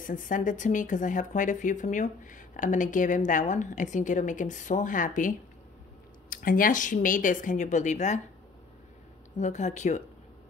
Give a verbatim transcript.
and send it to me because I have quite a few from you. I'm going to give him that one. I think it'll make him so happy. And yeah, she made this. Can you believe that? Look how cute.